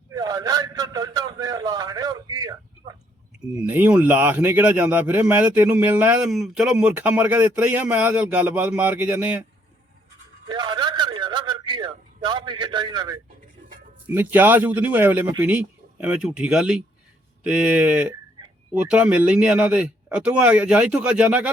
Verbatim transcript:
ਨਹੀਂ ਹੁਣ ਲਾਖ ਨੇ ਕਿਹੜਾ ਜਾਂਦਾ ਫਿਰ, ਮੈਂ ਤਾਂ ਤੈਨੂੰ ਮਿਲਣਾ ਹੈ। ਚਲੋ ਮੁਰਖਾ ਮਰ ਗਿਆ ਇਸ ਤਰ੍ਹਾਂ ਹੀ ਆ, ਮੈਂ ਚੱਲ ਗੱਲਬਾਤ ਮਾਰ ਕੇ ਜਾਂਦੇ ਆ। ਨਹੀਂ ਚਾਹ ਚੂਤ ਨਹੀਂ ਹੋਇਆ ਵੇਲੇ ਮੈਂ ਪੀਣੀ, ਐਵੇਂ ਝੂਠੀ ਗੱਲ ਹੀ। ਤੇ ਉਸ ਤਰ੍ਹਾਂ ਮਿਲ ਲੈਂਦੇ ਇਹਨਾਂ ਦੇ। ਤੂੰ ਆ ਜਾ ਇੱਥੋਂ ਜਾਣਾ ਕਰ